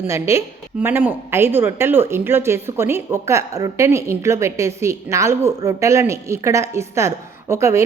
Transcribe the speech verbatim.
ఉందండి. మనము ఐదు రొట్టెలు ఇంట్లో చేసుకొని ఒక రొట్టెని ఇంట్లో పెట్టేసి నాలుగు రొట్టెలని ఇక్కడ ఇస్తారు. ఒకవేళ